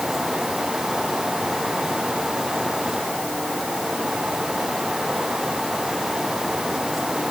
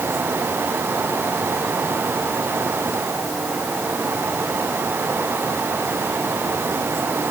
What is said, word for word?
(no speech)